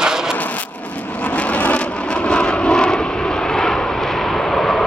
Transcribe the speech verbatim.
(no speech)